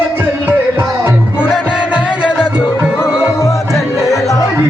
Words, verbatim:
చెల్లేలా